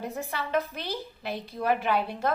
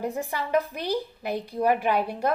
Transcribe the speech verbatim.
What is the sound of V? Like you are driving a